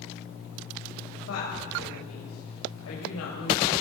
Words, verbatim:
Five. I do not move.